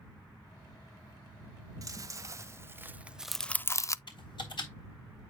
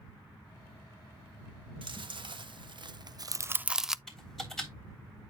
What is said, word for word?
(no speech)